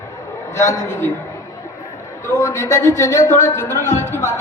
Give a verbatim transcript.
ध्यान दीजिए। तो नेताजी चलिए थोड़ा जनरल नॉलेज की बात